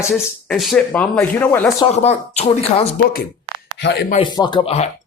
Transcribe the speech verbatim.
and shit. But I'm like, you know what? Let's talk about Tony Khan's booking. How it might fuck up. How,